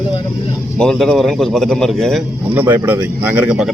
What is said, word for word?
முதல் தடவை வரணும், கொஞ்சம் பதட்டமா இருக்கு. ஒன்றும் பயப்படாதீங்க, நாங்க இருக்க பக்கத்துல.